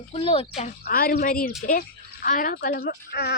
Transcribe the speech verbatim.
புல்லு வச்சாங்க ஆறு மாதிரி இருக்கு. ஆறா குளமா